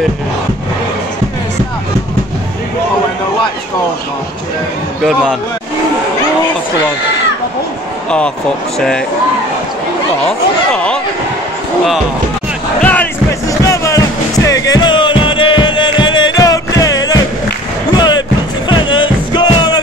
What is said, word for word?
Oh, and the light's gone, man. Good man. Oh, come on. Oh, fuck's sake. Oh, oh, oh. Take it on.